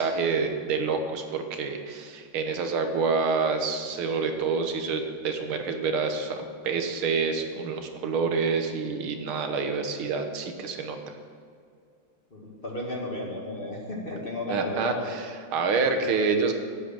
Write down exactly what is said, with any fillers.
de, de locos, porque en esas aguas, sobre todo si se- te sumerges, verás peces, los colores y, y nada, la diversidad sí que se nota. Pues me estás vendiendo bien, ¿eh? Me- Tengo ganas de Ajá. verlo. A ver, que ellos